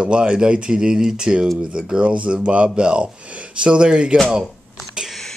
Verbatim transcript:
July nineteen eighty-two, The Girls of Ma Bell. So there you go.